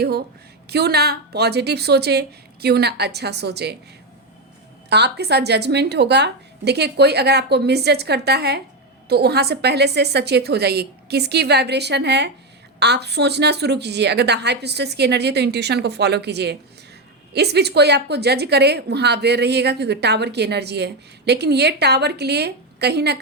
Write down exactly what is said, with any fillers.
हो, क्यों ना पॉजिटिव सोचे, क्यों ना अच्छा सोचे। आपके साथ जजमेंट होगा। देखिए, कोई अगर आपको मिसजज करता है तो वहाँ से पहले से सचेत हो जाइए, किसकी वाइब्रेशन है आप सोचना शुरू कीजिए। अगर द हाई प्रिस्टेस की एनर्जी है तो इंट्यूशन को फॉलो कीजिए। इस बीच कोई आपको जज करे वहाँ अवेयर रहिएगा, क्योंकि टावर की एनर्जी है। लेकिन ये टावर के लिए कहीं ना